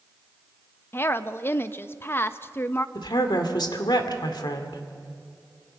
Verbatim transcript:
Terrible images passed through Mar- The paragraph was correct, my friend.